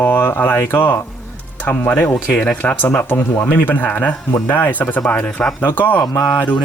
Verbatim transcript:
อะไรก็ทำมาได้โอเคนะครับสำหรับตรงหัวไม่มีปัญหานะหมุนได้สบายๆเลยครับแล้วก็มาดู